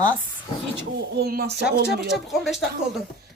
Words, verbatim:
Az. Hiç o olmazsa çabuk, olmuyor. Çabuk çabuk on beş dakika oldu.